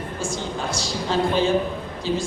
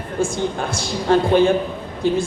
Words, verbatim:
aussi archi incroyable, qui est